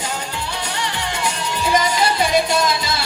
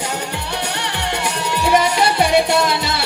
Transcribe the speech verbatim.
रथ करताना